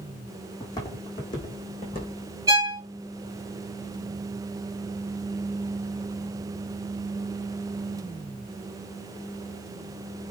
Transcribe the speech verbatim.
(no speech)